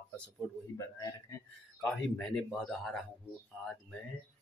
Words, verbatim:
आपका सपोर्ट वही बनाए रखें। काफ़ी महीने बाद आ रहा हूँ आज मैं